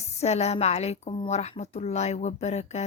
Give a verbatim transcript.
Asalaamu calaykum waraxmatullaahi wabarakaatu.